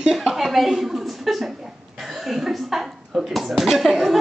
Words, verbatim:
Yeah. Okay, ready? Okay, first time. Okay, sorry.